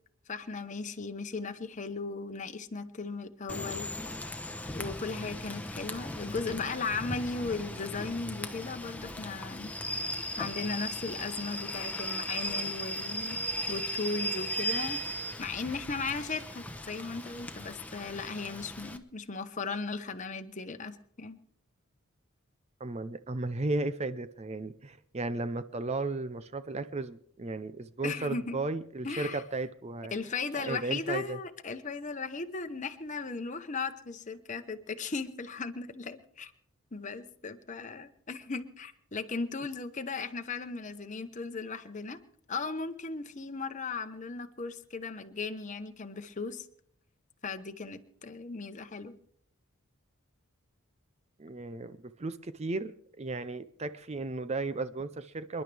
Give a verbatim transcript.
فاحنا ماشي مشينا فيه حلو وناقشنا الترم الأول وكل حاجة كانت حلوة. الجزء بقى العملي والديزايننج وكده برضه احنا عندنا نفس الأزمة بتاعت المعامل والتولز وكده، مع ان احنا معانا شركة زي ما انت قلت، بس لا هي مش مش موفرة لنا الخدمات دي للأسف يعني. أمال أمال هي إيه فايدتها يعني؟ يعني لما تطلعوا المشروع في الآخر سب- يعني سبونسرد باي الشركة بتاعتكم، الفايدة هيبقى إيه الوحيدة الفايدة؟ الفايدة الوحيدة ان احنا بنروح نقعد في الشركة في التكييف الحمد لله. بس ف لكن تولز وكده احنا فعلا منزلين تولز لوحدنا. اه ممكن في مرة عملوا لنا كورس كده مجاني يعني كان بفلوس، فدي كانت ميزة حلوة. يعني بفلوس كتير يعني تكفي إنه ده يبقى سبونسر شركة؟